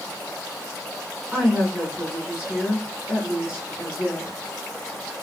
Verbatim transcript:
I have no privileges here, at least as yet.